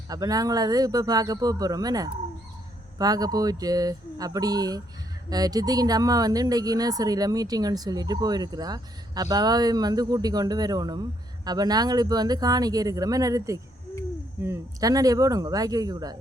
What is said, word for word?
அப்போ நாங்கள் அது இப்போ பார்க்க போக போகிறோம் என்ன பார்க்க போயிட்டு அப்படியே சித்திக்கின்ற அம்மா வந்து இன்றைக்கு நர்சரியில் மீட்டிங்குன்னு சொல்லிட்டு போயிருக்கிறா. அப்போ அவாவையும் வந்து கூட்டி கொண்டு வரணும். அப்போ நாங்கள் இப்போ வந்து காணிக்க இருக்கிறோமே நிறுத்திக்கு ம் கண்ணாடியை போடுங்க பாக்கி வைக்கக்கூடாது.